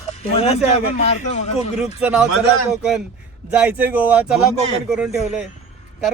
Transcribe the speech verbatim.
ग्रुपचं नाव चला कोकण, जायचंय गोवा, चला कोकण करून ठेवलंय.